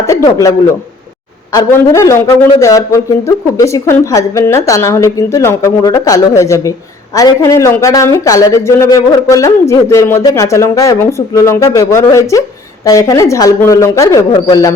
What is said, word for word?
হাতের ঢোকলাগুলো। আর বন্ধুরা লঙ্কা গুঁড়ো দেওয়ার পর কিন্তু খুব বেশিক্ষণ ভাজবেন না, তা না হলে কিন্তু লঙ্কা গুঁড়োটা কালো হয়ে যাবে। আর এখানে লঙ্কাটা আমি কালারের জন্য ব্যবহার করলাম, যেহেতু এর মধ্যে কাঁচা লঙ্কা এবং শুকনো লঙ্কা ব্যবহার হয়েছে, তাই এখানে ঝাল গুঁড়ো লঙ্কার ব্যবহার করলাম।